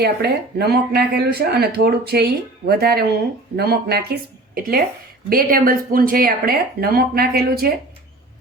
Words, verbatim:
આપણે નમક નાખેલું છે અને થોડુંક છે એ વધારે હું નમક નાખીશ, એટલે બે ટેબલ સ્પૂન છે એ આપણે નમક નાખેલું છે